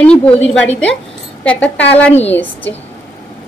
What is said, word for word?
বৌদির বাড়িতে একটা তালা নিয়ে এসছে।